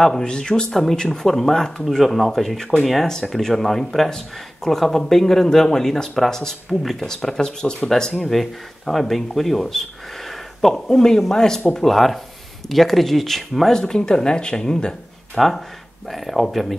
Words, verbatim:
justamente no formato do jornal que a gente conhece, aquele jornal impresso, colocava bem grandão ali nas praças públicas para que as pessoas pudessem ver. Então é bem curioso. Bom, o meio mais popular, e acredite, mais do que a internet ainda, tá? É, obviamente